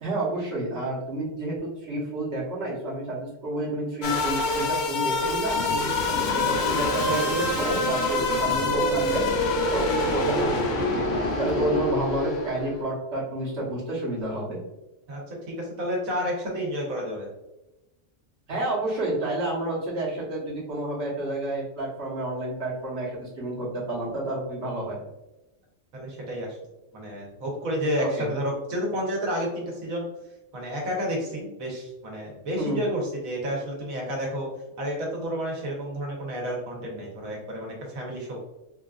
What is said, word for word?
হ্যাঁ, অবশ্যই। আর তুমি যেহেতু থ্রি ফুল দেখো নাই, সো আমি সাজেস্ট করব যে তুমি থ্রি ফুল থ্রিটা ফুল দেখে নিলা। একটু দেখা হয়ে গেলে পরে তারপর একটু সাময়িক ওখানে তো ওখানে তাহলে তোমার জন্য ভালো হবে, কাহিনী প্লটটা টুইস্টটা বুঝতে সুবিধা হবে। আচ্ছা ঠিক আছে, তাহলে চার একসাথে এনজয় করা যাবে। হ্যাঁ, অবশ্যই। তাইলে আমরা হচ্ছে যে একসাথে যদি কোনোভাবে একটা জায়গায় প্ল্যাটফর্মে অনলাইন প্ল্যাটফর্মে একসাথে স্ট্রিমিং করতে পারলাম তা তাহলে খুবই ভালো হয়। তাহলে সেটাই আসে, মানে হোপ করে যে ওকে। একসাথে ধরো, যেহেতু পঞ্চায়েতের আগের তিনটা সিজন মানে একা একা দেখছি, বেশ মানে বেশ হুম হুম। এনজয় করছি যে এটা আসলে তুমি একা দেখো। আর এটা তো ধরো মানে সেরকম ধরনের কোনো অ্যাডাল্ট কন্টেন্ট নেই, ধরো একবারে মানে একটা ফ্যামিলি শো।